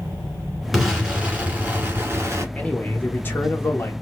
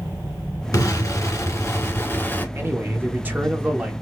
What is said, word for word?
Anyway, the return of the light